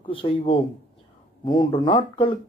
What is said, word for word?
செய்வோம். மூன்று நாட்களுக்கு